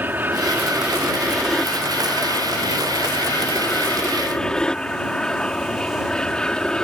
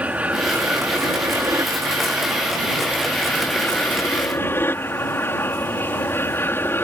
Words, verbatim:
(no speech)